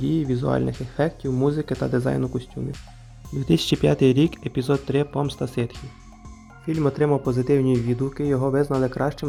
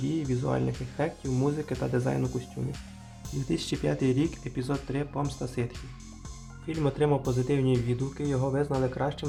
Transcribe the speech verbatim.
візуальних ефектів, музики та дизайну костюмів. дві тисячі п'ятий рік, епізод три «Помста ситхів». Фільм отримав позитивні відгуки, його визнали кращим